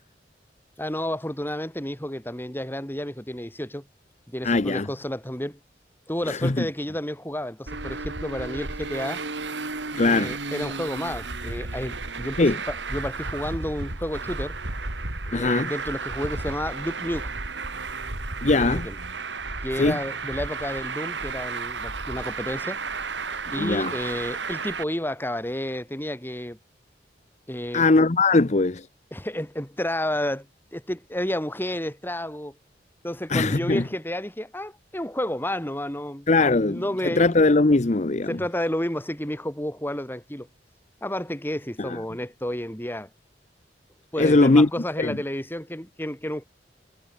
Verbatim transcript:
Ah, no, afortunadamente mi hijo, que también ya es grande, ya mi hijo tiene dieciocho, tiene Ah, sus propias ya. consolas también, tuvo la suerte de que yo también jugaba. Entonces, por ejemplo, para mí el G T A Claro. eh, era un juego más. Eh, hay- yo, Sí. pa- yo partí jugando un juego shooter, eh, Ajá. dentro de los que jugué, que se llamaba Duke Nukem, Duke Ya. Nukem, que era Sí. de la época del Doom, que era el- una competencia. Y Ya. eh, el tipo iba a cabaret, tenía que eh, Ah, normal, pues. en- entraba, este, había mujeres, trago. Entonces, cuando yo vi el G T A dije, ah, es un juego más nomás, no, Claro, no se me, trata de lo mismo, se digamos. trata de lo mismo, así que mi hijo pudo jugarlo tranquilo. Aparte que, si somos Ah, honestos, hoy en día Eso puedes es lo ver más mismo. cosas en la televisión que, en que en- que en un...